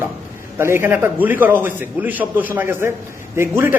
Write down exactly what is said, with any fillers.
তাহলে এখানে একটা গুলি করা হয়েছে, গুলির শব্দ শোনা গেছে। এই গুলিটা